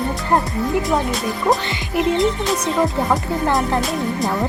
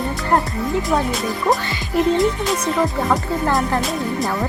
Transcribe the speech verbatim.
ಖಂಡಿತವಾಗಿ ಬೇಕು. ಇದೆಲ್ಲ ಸಿಗೋದು ಯಾವ ಥರ ಅಂತಂದರೆ ಈ ನವ